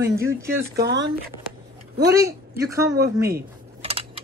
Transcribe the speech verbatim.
And you just gone? Woody, you come with me.